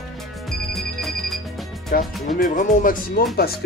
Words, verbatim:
Je me mets vraiment au maximum parce que